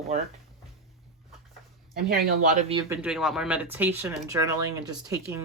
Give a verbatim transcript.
work. I'm hearing a lot of you have been doing a lot more meditation and journaling and just taking